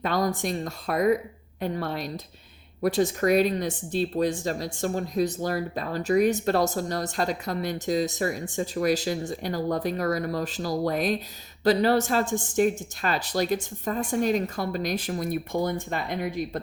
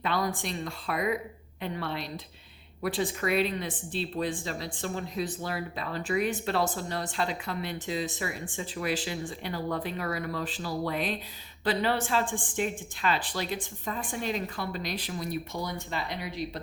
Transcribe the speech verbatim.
balancing the heart and mind, which is creating this deep wisdom. It's someone who's learned boundaries, but also knows how to come into certain situations in a loving or an emotional way, but knows how to stay detached. Like, it's a fascinating combination when you pull into that energy, but